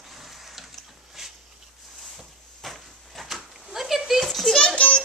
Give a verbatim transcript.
Look at these cute chicken